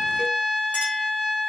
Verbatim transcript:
(no speech)